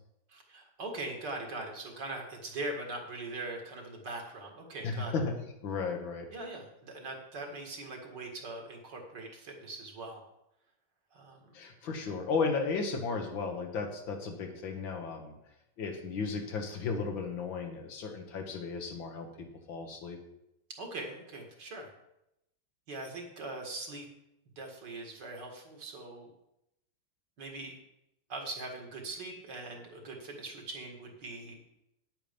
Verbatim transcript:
Okay, got it, got it. So kind of it's there, but not really there, kind of in the background. Okay, got it. Right, right. Yeah, yeah. Th- And that that may seem like a way to incorporate fitness as well. Um, For sure. Oh, and uh, A S M R as well. Like that's that's a big thing now. Um, if music tends to be a little bit annoying, uh, certain types of A S M R help people fall asleep. okay, okay, for sure. Yeah, I think uh, sleep definitely is very helpful. So maybe obviously having good sleep and a good fitness routine would be